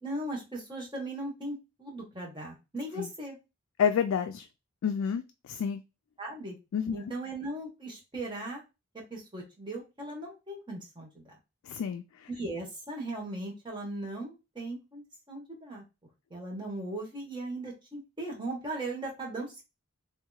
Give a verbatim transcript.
Não, as pessoas também não têm tudo para dar, nem Sim. você. É verdade. Uhum. Sim. Sabe? Uhum. Então é não esperar que a pessoa te dê o que ela não tem condição de dar. Sim. E essa realmente ela não tem condição de dar, porque ela não ouve e ainda te interrompe: "Olha, ele ainda está dando